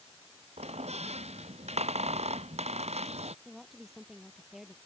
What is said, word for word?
There ought to be something like a fair